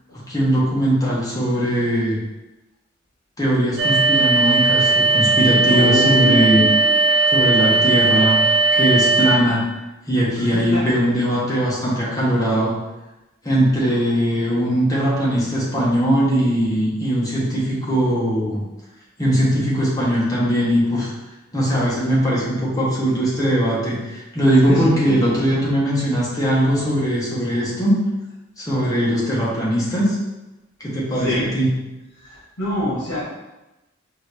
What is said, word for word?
Aquí un documental sobre teorías conspiranoicas o conspirativas sobre, sobre la Tierra que es plana. Y aquí ahí veo un debate bastante acalorado entre un terraplanista español y, y un científico y un científico español también. Y uf, no sé, a veces me parece un poco absurdo este debate. Lo digo porque el otro día tú me mencionaste algo sobre, sobre esto, sobre los terraplanistas. ¿Qué te parece a Sí. ti? No, o sea,